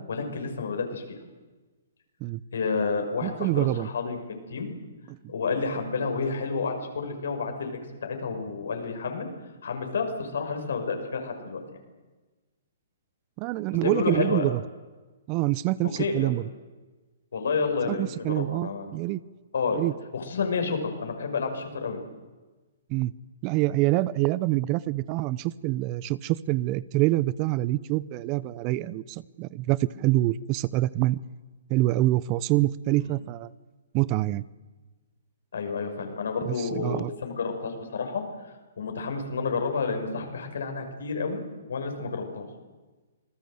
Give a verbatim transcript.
ولكن لسه ما بدأتش فيها. مم. هي واحد ممكن صاحبي نجربها. رشحها لي من التيم، وقال لي حملها وهي حلوه، وقعد يشكر لي فيها وبعت لي اللينكس بتاعتها وقال لي حمل. حملتها بس بصراحه لسه ما بدأتش فيها لحد دلوقتي يعني. انا أنا بس هي بقول لك بيقولوا انا ممكن حلوه يعني. نجربها. اه انا سمعت نفس الكلام اوكي، برضه. والله يلا يا سمعت نفس ريت الكلام، نجربها. اه يا ريت. يا ريت. اه، وخصوصا ان هي شوتر، انا بحب العاب الشوتر قوي. مم. لا، هي هي لعبه هي لعبه من الجرافيك بتاعها. انا شفت ال... شوف شفت ال- التريلر بتاعها على اليوتيوب. لعبه رايقه قوي بصراحه. لا، الجرافيك حلو والقصه بتاعتها كمان حلوه قوي وفي عصور مختلفه، فمتعه يعني. ايوه ايوه فاهم، انا بس برضو اه لسه ما جربتهاش بصراحه، ومتحمس ان انا اجربها لان صاحبي حكى لي عنها كتير قوي وانا لسه ما جربتهاش.